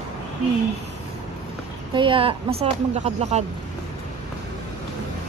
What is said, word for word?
Hmm. Kaya masarap maglakad-lakad.